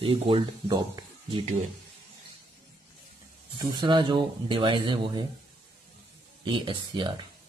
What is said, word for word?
तो ये gold doped ji to है। दूसरा जो डिवाइस है वो है ए एस सी आर,